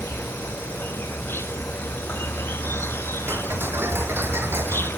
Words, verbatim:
(no speech)